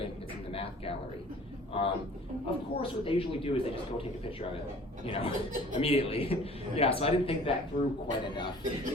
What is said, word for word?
in the math gallery. Um, of course, what they usually do is they just go take a picture of it, you know, immediately. Yeah, so I didn't think that through quite enough.